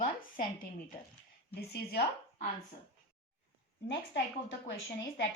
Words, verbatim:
one centimeter. This is your answer. Next type of the question is that